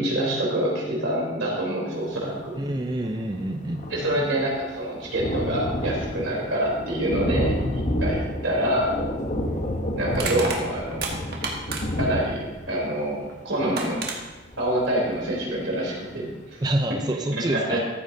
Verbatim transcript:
チラシとかが来てたんだと思うんですよ、おそらく。うんうんうんうんで、それでなんかそのチケットが安くなるからっていうので、一回行ったら、なんかどうもあの、かなり、あの、好みの青タイプの選手がいたらしくて。そそっちですね。